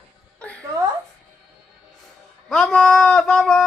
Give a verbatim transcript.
dos. ¡Vamos! ¡Vamos!